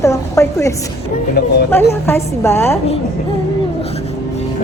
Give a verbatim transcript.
Ito ako kay Kuya. Malakas ba?